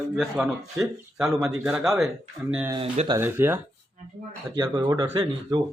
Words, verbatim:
વેચવાનો જ છે. ચાલુમાંથી ગ્રાહક આવે એમને દેતા જાય છે. અત્યારે કોઈ ઓર્ડર છે નહીં. જો